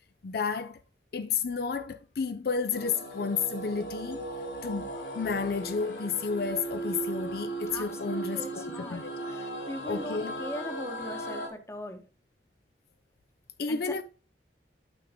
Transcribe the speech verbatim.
that it's not people's responsibility to manage your P C O S or P C O D, it's your own Absolutely, it's not. responsibility. People don't Okay? care about yourself at all. And Even so, if